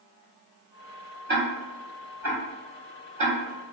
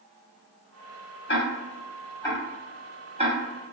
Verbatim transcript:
(no speech)